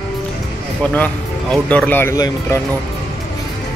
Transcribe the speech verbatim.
आपण आउटडोअरला आलेलो आहे मित्रांनो.